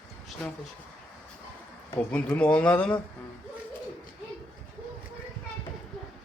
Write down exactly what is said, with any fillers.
Şuradan koş. O bunu değil mi onlarda mı? Hı.